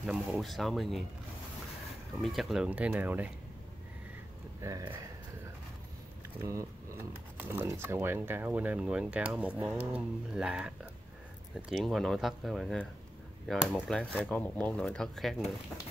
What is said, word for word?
năm hũ sáu mươi nghìn. Không biết chất lượng thế nào đây. À, mình sẽ quảng cáo, bữa nay mình quảng cáo một món lạ, chuyển qua nội thất các bạn ha. Rồi một lát sẽ có một món nội thất khác nữa.